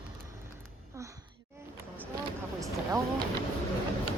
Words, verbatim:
아, 이렇게 걸어서 가고 있어요.